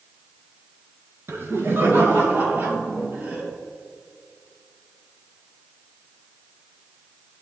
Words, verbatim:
(no speech)